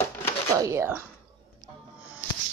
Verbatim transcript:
So yeah.